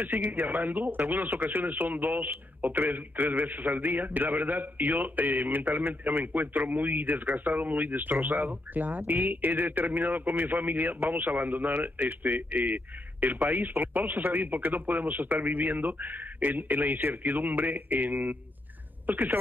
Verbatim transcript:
siguen llamando, en algunas ocasiones son dos o tres tres veces al día, y la verdad yo eh, mentalmente ya me encuentro muy desgastado, muy destrozado, claro. Y he determinado con mi familia, vamos a abandonar este eh, el país, vamos a salir porque no podemos estar viviendo en, en la incertidumbre, en pues que se